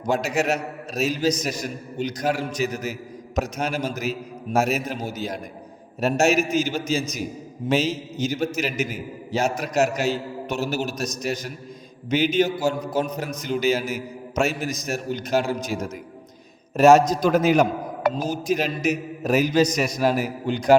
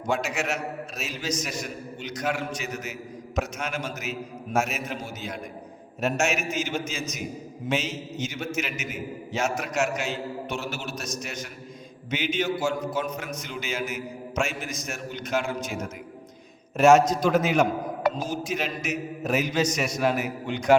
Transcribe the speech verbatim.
Vadakara railway station ഉദ്ഘാടനം ചെയ്തത് പ്രധാനമന്ത്രി നരേന്ദ്രമോദിയാണ്. രണ്ടായിരത്തി ഇരുപത്തിയഞ്ച് മെയ് ഇരുപത്തിരണ്ടിന് യാത്രക്കാർക്കായി തുറന്നുകൊടുത്ത സ്റ്റേഷൻ വീഡിയോ കോൺഫറൻസിലൂടെയാണ് പ്രൈം മിനിസ്റ്റർ ഉദ്ഘാടനം ചെയ്തത്. രാജ്യത്തുടനീളം നൂറ്റി രണ്ട് റെയിൽവേ സ്റ്റേഷനാണ് ഉദ്ഘാടനം